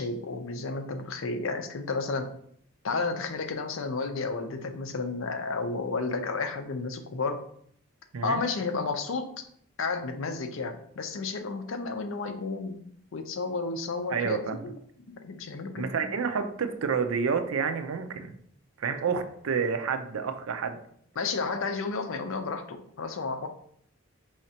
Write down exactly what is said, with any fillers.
هيبقوا مش زي ما انت متخيل. يعني اصل انت مثلا، تعالى نتخيل كده مثلا والدي او والدتك مثلا، او والدك او اي حد من الناس الكبار. اه مهم. ماشي، هيبقى مبسوط قاعد متمزج يعني، بس مش هيبقى مهتم قوي ان هو يقوم ويتصور ويصور ايوه فاهم. فاهم. مش هيعملوا كده. بس عايزين نحط افتراضيات يعني ممكن، فاهم، اخت حد، اخ حد. ماشي، لو حد عايز يقوم يقف ما يقوم يقف براحته، خلاص هو حر.